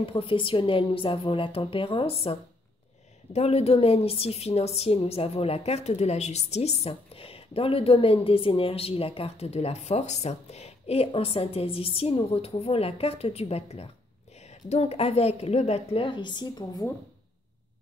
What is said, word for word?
professionnel, nous avons la tempérance. Dans le domaine ici financier, nous avons la carte de la justice. Dans le domaine des énergies, la carte de la force. Et en synthèse ici, nous retrouvons la carte du battleur. Donc avec le battleur ici pour vous,